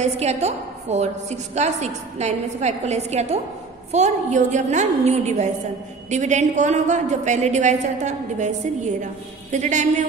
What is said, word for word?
Less किया तो four, six का सिक्स, नाइन में से फाइव को लेस किया तो फोर, ये हो गया अपना न्यू डिवाइजर। डिविडेंड कौन होगा, जो पहले डिवाइजर था, डिवाइजर ये रहा। कितने टाइम में